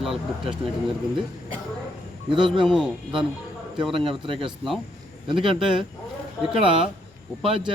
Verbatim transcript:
Book test వేయడం జరిగింది. ఈరోజు మేము దాన్ని తీవ్రంగా వ్యతిరేకిస్తున్నాం. ఎందుకంటే ఇక్కడ ఉపాధ్యాయ